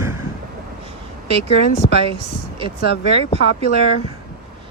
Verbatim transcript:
Baker and Spice. It's a very popular